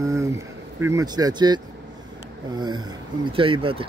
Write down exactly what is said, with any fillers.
Um, pretty much that's it. Uh, let me tell you about the